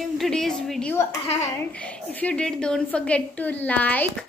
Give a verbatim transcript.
in today's video, and if you did, don't forget to like,